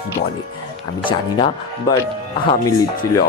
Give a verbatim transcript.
কি বলে আমি জানি না, বাট আমি লিটারালি